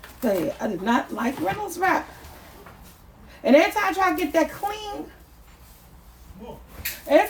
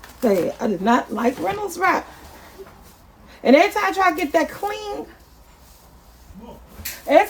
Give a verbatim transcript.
Say, I did not like Reynolds Wrap. And every time I try to get that clean, every